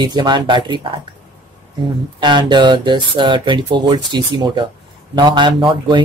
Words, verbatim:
lithium-ion battery pack, mm-hmm. and uh, this uh, twenty-four volts D C motor. Now I am not going